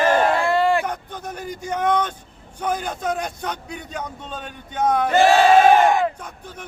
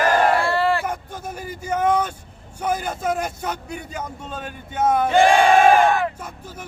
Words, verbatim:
ছাত্র দলের ইতিহাস স্বৈরাচার এরশাদ বিরোধী আন্দোলনের ইতিহাস।